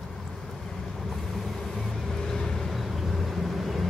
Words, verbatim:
(no speech)